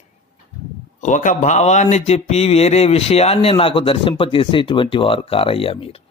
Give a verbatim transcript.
ఒక భావాన్ని చెప్పి వేరే విషయాన్ని నాకు దర్శింపచేసేటువంటి వారు కారయ్యా మీరు.